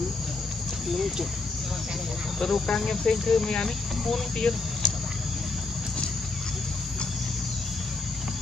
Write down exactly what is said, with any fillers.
ตัวดูกลางยังเพลงคือมีอันนี้มูนเตียน